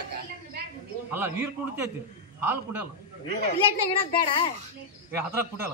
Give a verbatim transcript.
ಅಲ್ಲ ನೀರು ಕುಡಿತೈತಿ, ಹಾಲು ಕುಡಿಯಲ್ಲ. ಹತ್ರ ಕುಡಿಯಲ್ಲ.